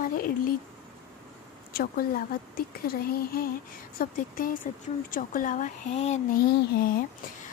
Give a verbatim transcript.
हमारे idli choco lava दिख रहे हैं। सब देखते हैं सच में चोको लावा है या नहीं है।